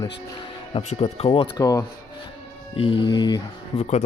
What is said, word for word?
Na przykład kołotko i wykładam